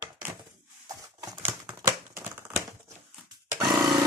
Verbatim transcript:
(no speech)